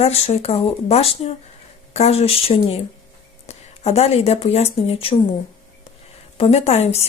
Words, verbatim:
Перша башня каже, що ні. А далі йде пояснення, чому. Пам'ятаємо всі